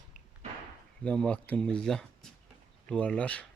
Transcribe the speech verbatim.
Buradan baktığımızda duvarlar